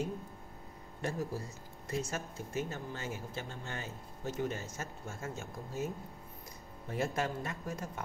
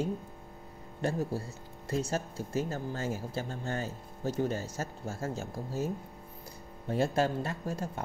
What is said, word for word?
Đến với cuộc thi sách trực tuyến năm hai nghìn không trăm hai mươi hai với chủ đề sách và khát vọng cống hiến. Mình rất tâm đắc với tác phẩm